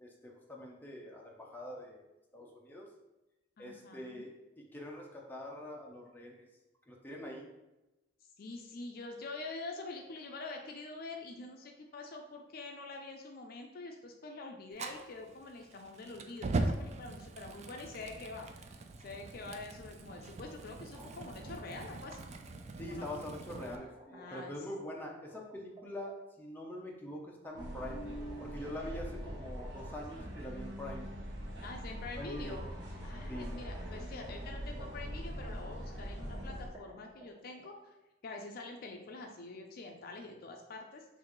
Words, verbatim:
este, justamente a la embajada de Estados Unidos, este, y quieren rescatar a los rehenes, que los tienen ahí. Sí, sí, yo, yo había oído esa película, yo me la había querido ver y yo no sé qué pasó, por qué no la vi en su momento y después pues la olvidé y quedó como en el cajón del olvido. Esa película no sé, pero muy buena y sé de qué va. Sé de qué va eso, como el secuestro, creo que son como un hecho real, pues. Sí, está basado en hechos reales, ah, pero pues sí. Es muy buena. Esa película, si no me equivoco, está en Prime, porque yo la vi hace como dos años que la vi en Prime. Ah, ¿está en Prime Video? Sí. Pues mira, pues fíjate, ahorita no tengo Prime Video, pero la voy a buscar en una plataforma que yo tengo, que a veces salen películas así de occidentales y de todas partes,